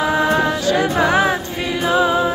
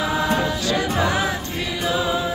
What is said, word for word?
שבת תפילות